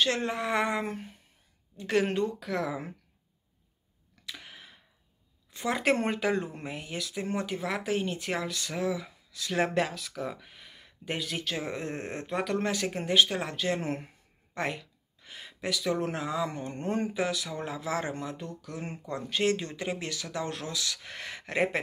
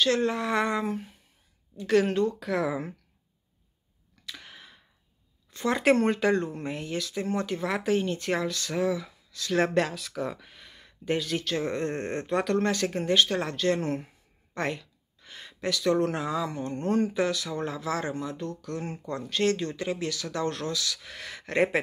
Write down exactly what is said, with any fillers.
duce la gândul că foarte multă lume este motivată inițial să slăbească. Deci zice, toată lumea se gândește la genul, hai, peste o lună am o nuntă sau la vară mă duc în concediu, trebuie să dau jos repede